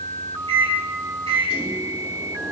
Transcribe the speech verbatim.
(no speech)